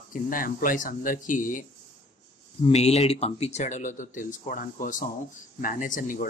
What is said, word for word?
కింద ఎంప్లాయీస్ అందరికీ mail ID పంపించాడో లేదో తెలుసుకోవడానికి కోసం మేనేజర్ని కూడా